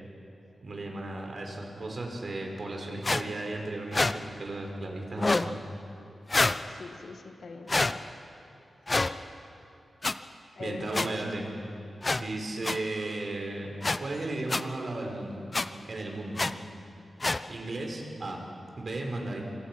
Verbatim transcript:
¿cómo le llaman a, a esas cosas? Eh, poblaciones que había ahí anteriormente, que los esclavistas no. Sí, sí, sí, está bien. Bien, te vamos a ver. Dice, ¿cuál es el idioma más hablado del mundo? En el mundo. Inglés, A. B. Mandarín.